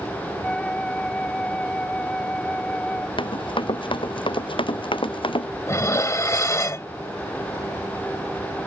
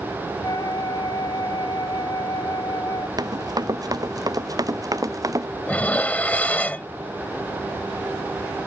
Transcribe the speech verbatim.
(no speech)